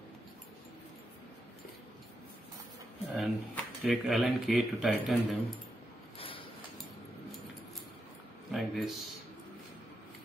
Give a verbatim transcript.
and take Allen key to tighten them like this.